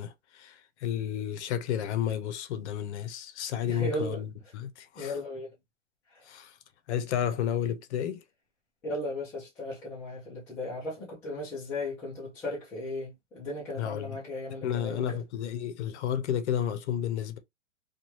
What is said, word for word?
الشكل العام ما يبص قدام الناس، بس عادي ممكن يلا أقول دلوقتي. يلا بينا. عايز تعرف من أول ابتدائي؟ يلا يا باشا اشتغل كده معايا في الابتدائي، عرفني كنت ماشي ازاي، كنت بتشارك في ايه، الدنيا كانت عاملة هقول لك. معاك ايه ايام احنا الابتدائي أنا في وكده. ابتدائي الحوار كده كده مقسوم بالنسبة